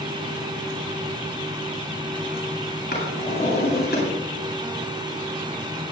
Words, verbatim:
(no speech)